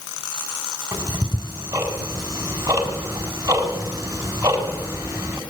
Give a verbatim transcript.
(no speech)